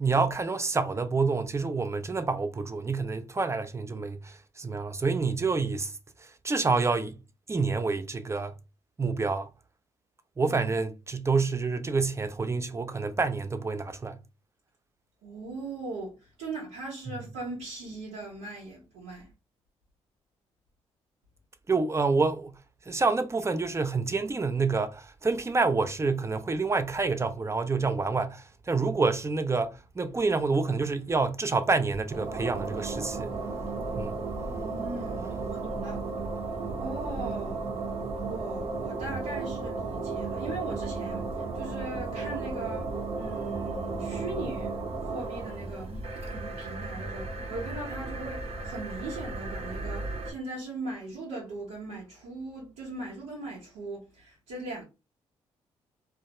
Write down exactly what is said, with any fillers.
你要看这种小的波动，其实我们真的把握不住，你可能突然来个事情就没怎么样了，所以你就以至少要以一年为这个目标。我反正这都是就是这个钱投进去，我可能半年都不会拿出来。哦，就哪怕是分批的卖也不卖。就呃我像那部分就是很坚定的那个分批卖，我是可能会另外开一个账户，然后就这样玩玩。但如果是那个那固定账户的，我可能就是要至少半年的这个培养的这个时期。嗯，我懂了。哦，我我大概是理解了，因为我之前就是看那个嗯虚拟货币的那个嗯平台的时候，我会看到它就会很明显的把那个现在是买入的多跟买出，就是买入跟买出这两